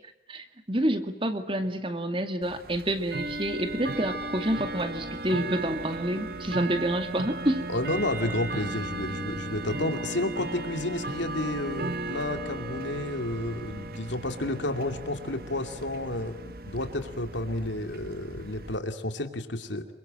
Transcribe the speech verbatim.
Vu que j'écoute pas beaucoup la musique camerounaise, je dois un peu vérifier. Et peut-être que la prochaine fois qu'on va discuter, je peux t'en parler, si ça ne te dérange pas. Oh non, non, avec grand plaisir, je vais, je vais, je vais t'attendre. Sinon, côté cuisine, est-ce qu'il y a des euh, plats camerounais, euh, disons, parce que le Cameroun, je pense que le poisson euh, doit être parmi les, euh, les plats essentiels, puisque c'est